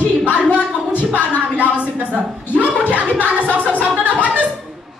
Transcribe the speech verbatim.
बालुवानमा मुठी पार्न हामीलाई आवश्यकता छ। यो मुठी हामी पार्न सक्छौँ सक्दैन भन्नुहोस्।